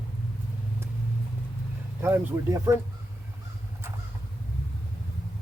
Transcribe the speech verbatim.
Times were different.